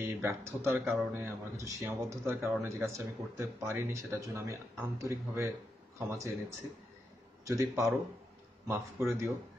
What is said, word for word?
এই ব্যর্থতার কারণে, আমার কিছু সীমাবদ্ধতার কারণে যে কাজটা আমি করতে পারিনি, সেটার জন্য আমি আন্তরিকভাবে ক্ষমা চেয়ে নিচ্ছি। যদি পারো মাফ করে দিও।